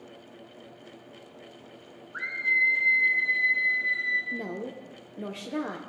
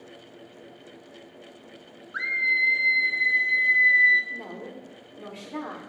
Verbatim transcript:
No, no, should I?